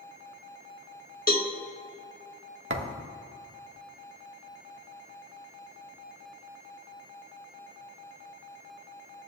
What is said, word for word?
(no speech)